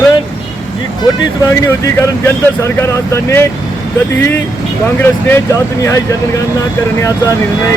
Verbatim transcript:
ही खोटीच मागणी होती, कारण त्यांचं सरकार असताना कधीही काँग्रेसने जातनिहाय जनगणना करण्याचा निर्णय